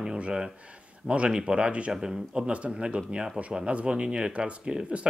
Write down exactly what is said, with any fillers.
że może mi poradzić, abym od następnego dnia poszła na zwolnienie lekarskie.